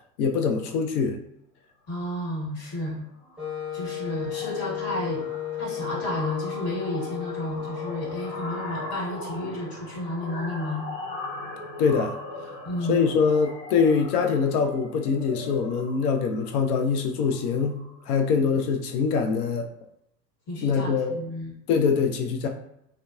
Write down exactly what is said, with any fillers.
也不怎么出去。哦，是，就是社交太太狭窄了，就是没有以前那种，就是哎，很多玩伴一起约着出去哪里哪里玩。对的，所以嗯说对于家庭的照顾，不仅仅是我们要给他们创造衣食住行，还有更多的是情感的情绪价值，那个，对对对，情绪价。